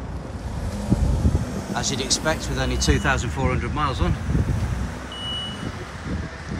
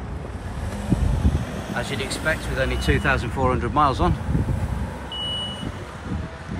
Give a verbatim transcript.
as you'd expect with only two thousand four hundred miles on.